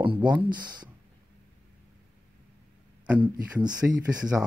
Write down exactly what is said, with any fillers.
once, and you can see this is our